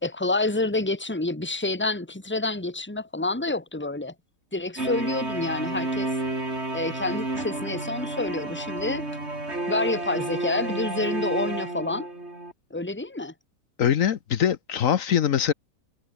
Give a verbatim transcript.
Equalizer'da geçirme, bir şeyden filtreden geçirme falan da yoktu böyle. Direkt söylüyordun yani herkes e, kendi sesi neyse onu söylüyordu. Şimdi ver yapay zekaya bir de üzerinde oyna falan. Öyle değil mi? Öyle. Bir de tuhaf yanı mesela